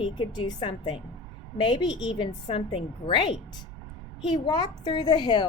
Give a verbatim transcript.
he could do something, maybe even something great. He walked through the hills.